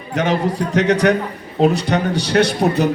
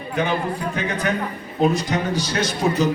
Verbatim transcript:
যারা উপস্থিত থেকেছেন অনুষ্ঠানের শেষ পর্যন্ত।